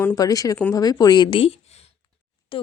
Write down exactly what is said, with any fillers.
যেমন পারি সেরকমভাবেই পরিয়ে দিই। তো